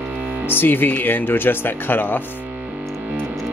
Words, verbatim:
C V in to adjust that cutoff.